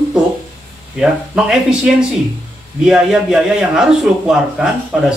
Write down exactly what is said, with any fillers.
untuk ya mengefisiensi biaya-biaya yang harus lo keluarkan pada